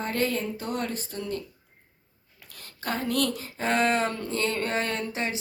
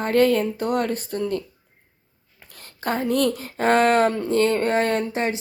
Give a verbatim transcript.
భార్య ఎంతో అరుస్తుంది. కానీ ఎంత